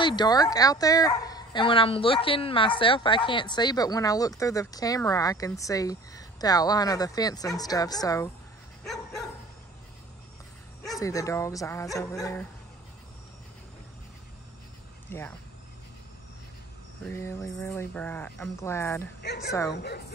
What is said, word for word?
really dark out there, and when I'm looking myself, I can't see, but when I look through the camera, I can see the outline of the fence and stuff, so see the dog's eyes over there. Yeah. Really, really bright. I'm glad. So